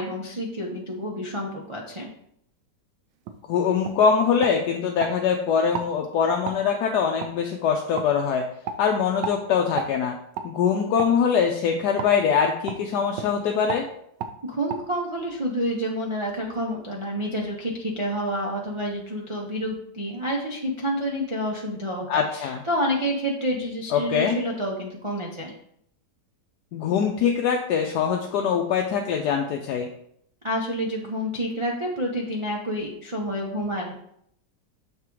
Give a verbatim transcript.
এবং স্মৃতিও কিন্তু গভীর সম্পর্ক আছে। ঘুম কম হলে কিন্তু দেখা যায় পরে ম- পড়া মনে রাখাটা অনেক বেশি কষ্টকর হয়, আর মনোযোগটাও থাকে না। ঘুম কম হলে শেখার বাইরে আর কি কি সমস্যা হতে পারে? ঘুম কম হলে শুধু এই যে মনে রাখার ক্ষমতা নয়, মেজাজও খিটখিটে হওয়া অথবা এই যে দ্রুত বিরক্তি আর এই যে সিদ্ধান্ত নিতে অসুবিধাও হয়। আচ্ছা। তো অনেকের ক্ষেত্রে এই যে যে ওকে। সৃজনশীলতাও কিন্তু কমে যায়। ঘুম ঠিক রাখতে সহজ কোনো উপায় থাকলে জানতে চাই। আসলে যে ঘুম ঠিক রাখতে প্রতিদিন একই সময়ে ঘুমান